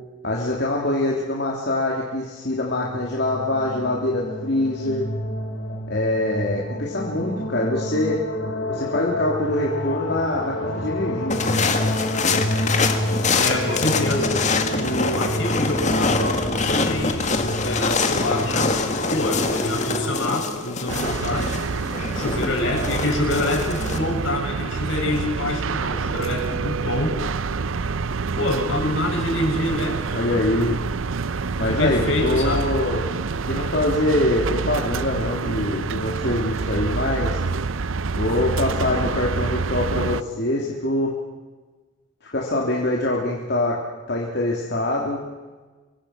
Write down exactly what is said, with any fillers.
Às vezes até uma banheira de hidromassagem aquecida, máquina de lavar, geladeira, freezer. É, compensa muito, cara. Você, você faz o cálculo do retorno na, na conta de energia. Chuveiro elétrico, e aquele chuveiro elétrico muito bom, tá? Mas tem chuveirinho de baixo, chuveiro elétrico muito bom. Pô, não tá nada de energia, né? Olha aí. Mas perfeito, aí, sabe? Eu não fazer propaganda não de, de você isso aí, mas vou passar meu cartão virtual pra você. Se tu ficar sabendo aí de alguém que tá, tá interessado,